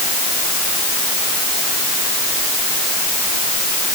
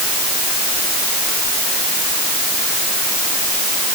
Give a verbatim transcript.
(no speech)